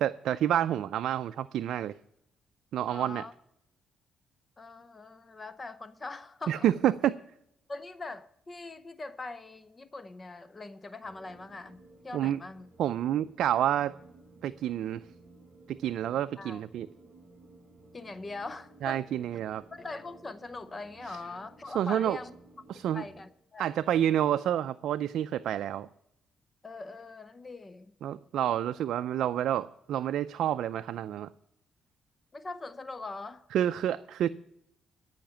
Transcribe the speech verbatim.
แต่แต่ที่บ้านผมอะอาม่าผมชอบกินมากเลยโนอัอ๋อลมอนด์เนี่ย เออแล้วแต่คนชอบ แล้วนี่แบบที่ที่จะไปญี่ปุ่นอีกเนี่ยเล็งจะไปทำอะไรบ้างอะเที่ยวผมไหนบ้างผมกะว่าไปกินไปกินแล้วก็ไปกินนะอ่าพี่กินอย่างเดียว ใช่กินเองครับ ไม่ไปพวกสวนสนุกอะไรอย่างเงี้ยหรอพวกอส่วนสนุกควาเรียมส่วนไปกันอาจจะไปยูนิเวอร์แซลครับเพราะว่าดิสนีย์เคยไปแล้วเออเออนั่นดีแล้วเรารู้สึกว่าเราไม่ได้เราไม่ได้ชอบอะไรมันขนาดนั้นอะไม่ชอบสวนสนุกเหรอคือคือคือ